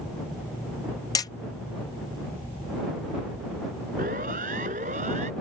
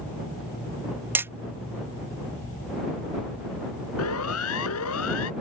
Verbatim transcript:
(no speech)